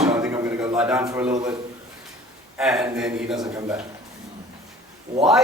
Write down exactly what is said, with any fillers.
So I think I'm going to go lie down for a little bit. And then he doesn't come back. Why?